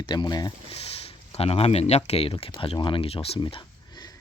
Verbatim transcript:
때문에 가능하면 얇게 이렇게 파종하는 게 좋습니다.